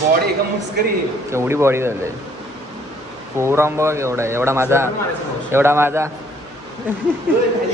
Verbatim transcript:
body का मुस्करी केवढी body झाली फोर आंबा एवढा एवढा माझा एवढा माझा